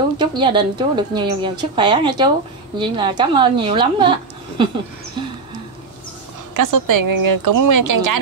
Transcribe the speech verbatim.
Chú chúc gia đình chú được nhiều, nhiều sức khỏe nha chú. Vậy là cảm ơn nhiều lắm đó. Có số tiền cũng trang trải